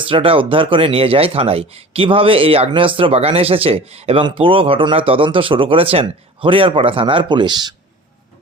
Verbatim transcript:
আগ্নেয়াস্ত্রটা উদ্ধার করে নিয়ে যায় থানায়। কিভাবে এই আগ্নেয়াস্ত্র বাগানে এসেছে এবং পুরো ঘটনার তদন্ত শুরু করেছেন হরিয়ারপাড়া থানার পুলিশ।